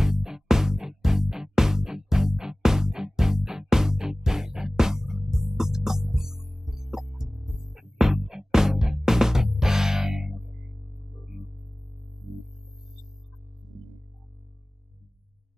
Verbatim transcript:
(no speech)